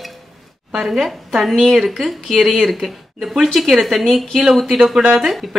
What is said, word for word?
பாருங்க, தண்ணியும் இருக்கு, கீரையும் இருக்கு. இந்த புளிச்ச கீரை தண்ணியை கீழே ஊத்திட கூடாது. இப்ப